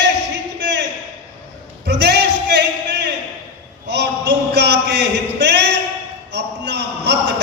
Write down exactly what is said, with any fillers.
हित में, प्रदेश के हित में और दुमका के हित में अपना मत